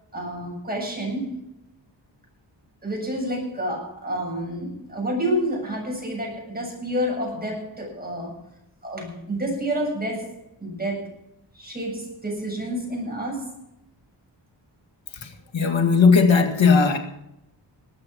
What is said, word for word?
uh, question, which is like, uh, um, what do you have to say that does fear of death, uh, uh, does fear of death, death shapes decisions in us? Yeah, when we look at that uh,